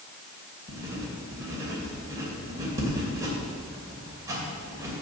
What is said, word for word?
(no speech)